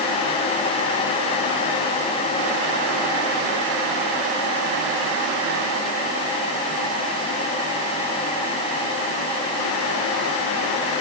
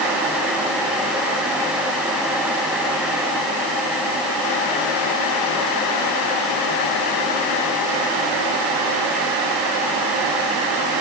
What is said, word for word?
(no speech)